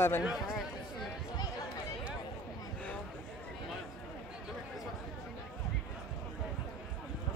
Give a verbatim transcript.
Eleven.